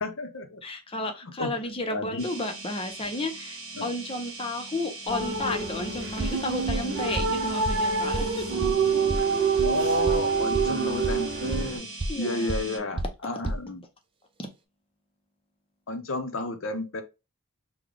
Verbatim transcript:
Kalau kalau di Cirebon tuh bahasanya oncom tahu, onta gitu. Oncom tahu itu tahu tempe gitu maksudnya, Pak. Oh, oncom tahu tempe. Iya, iya, iya. Oncom tahu tempe.